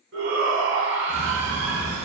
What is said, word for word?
(no speech)